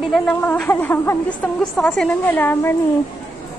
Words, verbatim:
Bilan ng mga halaman. Gustong gusto kasi ng halaman eh.